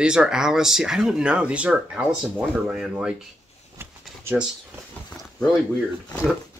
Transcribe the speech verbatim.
These are Alice, I don't know, these are Alice in Wonderland, like, just really weird.